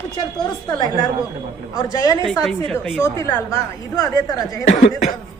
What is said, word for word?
Picture ತೋರಿಸ್ತಲ್ಲ ಎಲ್ಲಾರ್ಗು. ಅವ್ರ ಜಯನೇ ಸಾಧಿಸಿದ್ದು, ಸೋತಿಲ್ಲ ಅಲ್ವಾ? ಇದು ಅದೇ ತರ ಜಯ ಸಾಧಿಸಿದ್ದು.